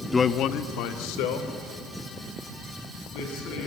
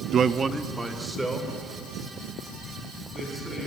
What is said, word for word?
Do I want it myself? They say